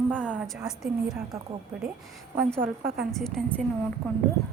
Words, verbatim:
ತುಂಬ ಜಾಸ್ತಿ ನೀರು ಹಾಕಕ್ಕೆ ಹೋಗ್ಬೇಡಿ. ಒಂದು ಸ್ವಲ್ಪ ಕನ್ಸಿಸ್ಟೆನ್ಸಿ ನೋಡಿಕೊಂಡು